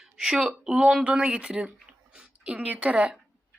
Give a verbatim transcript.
Şu London'a getirin. İngiltere.